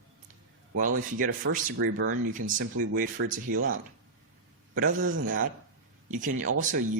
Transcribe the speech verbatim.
Well, if you get a first degree burn, you can simply wait for it to heal out. But other than that, you can also use